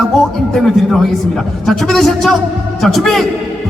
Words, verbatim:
하고 인땡을 드리도록 하겠습니다. 자, 준비되셨죠? 자, 준비!